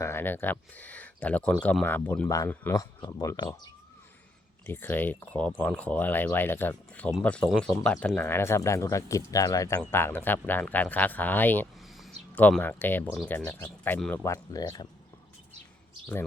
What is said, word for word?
หานะครับแต่ละคนก็มาบนบานเนาะมาบนเอาที่เคยขอพรขออะไรไว้แล้วก็สมประสงค์สมปรารถนานะครับด้านธุรกิจด้านอะไรต่างๆนะครับด้านการค้าขายก็มาแก้บนกันนะครับเต็มวัดเลยครับนั่น